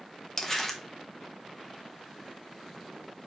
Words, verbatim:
(no speech)